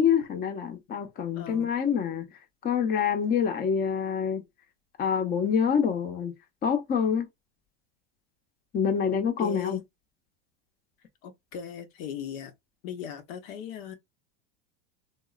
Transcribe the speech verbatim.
á, thành ra là tao cần cái Ờ. máy mà có RAM với lại ờ, ờ, bộ nhớ đồ tốt hơn á. Bên này đang có con nào không? Ê, ok thì à, bây giờ tao thấy ờ,